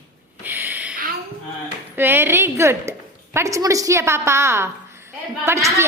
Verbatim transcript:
Very good. படிச்சு முடிச்சிட்டியா பாப்பா? படிச்சிட்டியா?